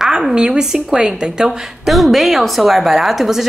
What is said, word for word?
a mil e cinquenta. Então também é um celular barato e você já